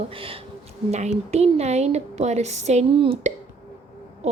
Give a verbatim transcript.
ninety nine percent